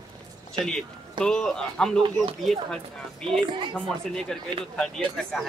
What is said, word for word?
चलिए, तो हम लोग जो बी ए थर्ड बी ए प्रथम वर्ष से लेकर के जो थर्ड ईयर तक का